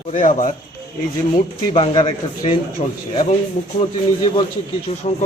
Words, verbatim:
করে আবার এই যে মূর্তি ভাঙার একটা ট্রেন্ড চলছে এবং মুখ্যমন্ত্রী নিজে বলছে কিছু সংখ্যক